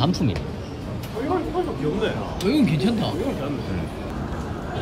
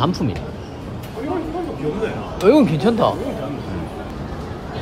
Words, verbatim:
단품이에요. 어, 이건 귀엽네. 어, 이건 괜찮다. 이건 괜찮네.